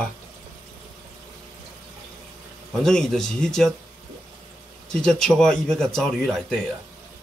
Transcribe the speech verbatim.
反正伊就是迄只，即只尺仔伊要甲走入去内底啊。